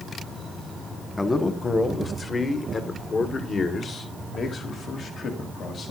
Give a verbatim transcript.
A little girl of three and a quarter years makes her first trip across